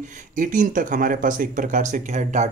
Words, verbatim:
अठारह तक हमारे पास एक प्रकार से क्या है डाटा